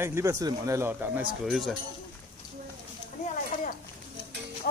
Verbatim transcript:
Hey, lieber zu dem Onella, da ist Größe.